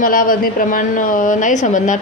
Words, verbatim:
मला वजनी प्रमाण नाही समजणार.